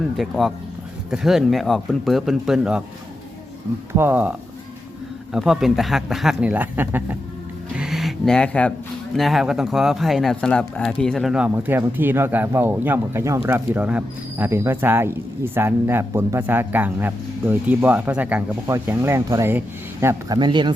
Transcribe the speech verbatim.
เด็กออกกระเทินแม่ออกเปิ้นเปื้อเปิ้นเปิ้นออกพ่อพ่อเป็นตะฮักตะฮักนี่แหละ นะครับนะครับก็ต้องขออภัยนะสำหรับพี่สารน้องบางเทื่อบางที่เนาะก็เว้าย่อมก็ย่อมรับอยู่แล้วนะครับเป็นภาษาอีสานนะครับปนภาษากลางนะครับโดยที่บ่ภาษากลางก็บ่ค่อยแข็งแรงเท่าใดนะครับคันแม่นเรียน